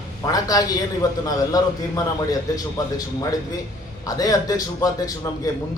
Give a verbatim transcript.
ಪಣಕ್ಕಾಗಿ ಏನು ಇವತ್ತು ನಾವೆಲ್ಲರೂ ತೀರ್ಮಾನ ಮಾಡಿ ಅಧ್ಯಕ್ಷ ಉಪಾಧ್ಯಕ್ಷರು ಮಾಡಿದ್ವಿ, ಅದೇ ಅಧ್ಯಕ್ಷ ಉಪಾಧ್ಯಕ್ಷರು ನಮಗೆ ಮುಂದೆ